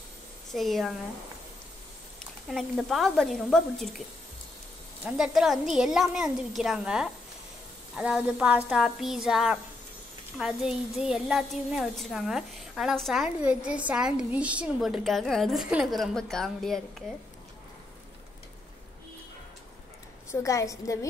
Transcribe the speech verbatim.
சரி வாங்க. எனக்கு இந்த பாவ் பாஜி ரொம்ப பிடிச்சிருக்கு. அந்த இடத்துல வந்து எல்லாமே வந்து விற்கிறாங்க. அதாவது பாஸ்தா, பீஸா, அது இது எல்லாத்தையுமே வச்சுருக்காங்க. ஆனால் சாண்ட்விச்சு சாண்ட்விஷ்னு போட்டிருக்காங்க. அது எனக்கு ரொம்ப காமெடியாக இருக்குது. ஸோ காய்ஸ், இந்த